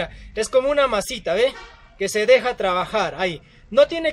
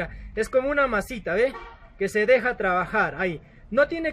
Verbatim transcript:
Es como una masita, ¿ve? Que se deja trabajar ahí. No tiene